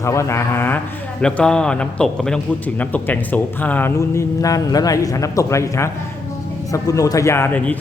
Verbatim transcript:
ภาวนาฮะแล้วก็น้ำตกก็ไม่ต้องพูดถึงน้ำตกแก่งโสภานู่นนี่นั่นแล้วอะไรอีกคะน้ำตกอะไรอีกคะสกุลโนทยาในนี้